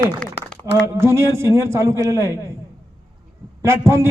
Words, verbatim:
junior senior चालू केलेलं आहे प्लॅटफॉर्म